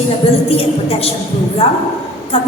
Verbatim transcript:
Sustainability and Protection Program.